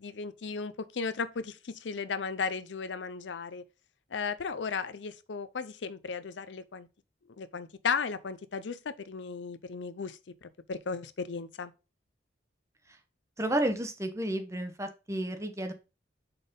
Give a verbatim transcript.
diventi un pochino troppo difficile da mandare giù e da mangiare. Ehm, però ora riesco quasi sempre a dosare le quanti le quantità e la quantità giusta per i miei per i miei gusti, proprio perché ho esperienza. Trovare il giusto equilibrio infatti richiede